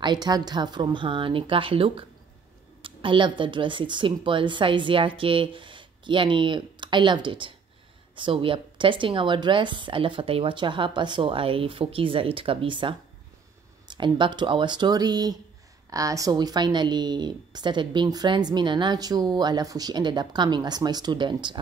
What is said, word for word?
I tagged her from her nikah look. I love the dress. It's simple, size yake, yani I loved it. So we are testing our dress. Alafu ataiwacha hapa, so I fokiza it kabisa. And back to our story. Uh, so we finally started being friends, me na Nachu. Alafu she ended up coming as my student.